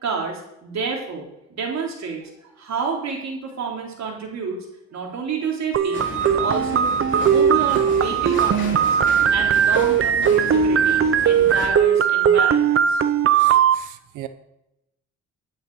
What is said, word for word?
Cars, therefore, demonstrates how braking performance contributes not only to safety but also to overall vehicle confidence and long-term usability in diverse environments. Yeah.